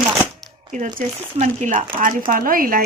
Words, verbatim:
ఇది వచ్చేసి మనకి ఇలా ఆరిఫాలో ఇలా